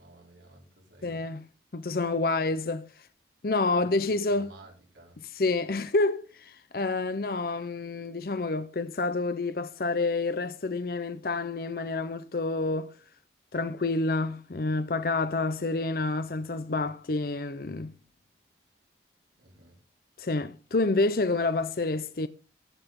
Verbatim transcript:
Sì, quanto sono wise. No, ho deciso... Sì. Eh, no, mh, diciamo che ho pensato di passare il resto dei miei vent'anni in maniera molto tranquilla, eh, pacata, serena, senza sbatti. mm. Sì. Tu invece come la passeresti?